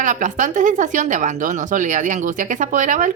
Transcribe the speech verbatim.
La aplastante sensación de abandono, soledad y angustia que se apoderaba del